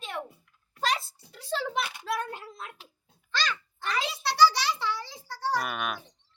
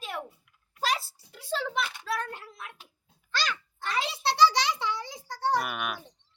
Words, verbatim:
teu. First ತ್ರಿಶೂಲ ಬಾ ನೋಡೋಣ ಹೆಂಗ್ ಮಾಡ್ತಿ. ಹಾ, ಆಲಿಸ್ ತಕ ಗಾಯ್ಸ್, ಆಲಿಸ್ ತಕ. ಹಾ